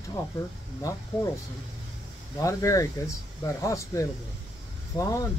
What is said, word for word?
Copper, not quarrelsome, not avaricious, but hospitable, fond